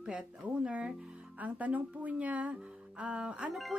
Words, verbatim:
pet owner. Ang tanong po niya, uh, ano po